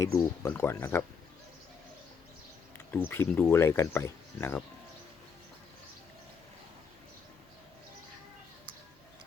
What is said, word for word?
ให้ดูกันก่อนนะครับดูพิมพ์ดูอะไรกันไปนะครับ